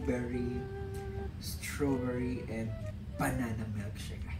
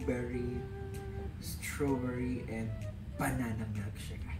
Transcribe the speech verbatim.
berry, strawberry, and banana milkshake.